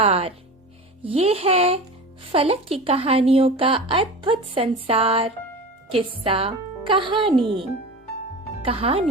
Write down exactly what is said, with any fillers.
Are. ये है फलक की कहानियों का अद्भुत संसार। किस्सा कहानी कहानी